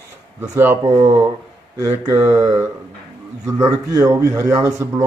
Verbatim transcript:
जैसे आप एक जो लड़की है वो भी हरियाणा से बिलोंग